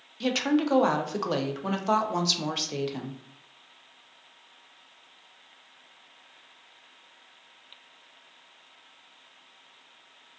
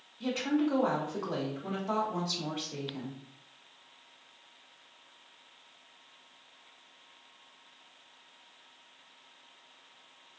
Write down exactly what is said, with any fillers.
He had turned to go out of the glade when a thought once more stayed him.